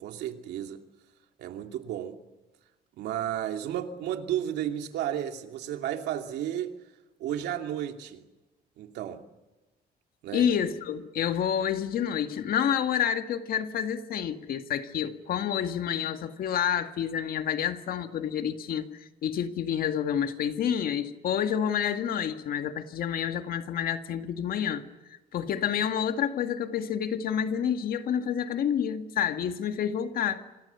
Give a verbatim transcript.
com certeza, é muito bom. Mas uma, uma dúvida aí me esclarece, você vai fazer hoje à noite, então, né? Isso, eu vou hoje de noite. Não é o horário que eu quero fazer sempre, só que como hoje de manhã eu só fui lá, fiz a minha avaliação, tudo direitinho, e tive que vir resolver umas coisinhas, hoje eu vou malhar de noite, mas a partir de amanhã eu já começo a malhar sempre de manhã. Porque também é uma outra coisa que eu percebi que eu tinha mais energia quando eu fazia academia, sabe? Isso me fez voltar.